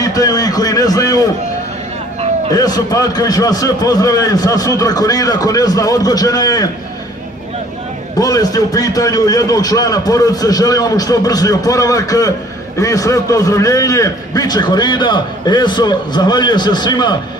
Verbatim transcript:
pitaju i koji ne znaju, Eso Patković vas sve pozdravlja i sad sutra korida, ko ne zna, odgođena je. Bolest je u pitanju jednog člana porodice, želimo mu što brži oporavak i sretno ozdravljenje. Biće korida, Eso zahvaljuje se svima.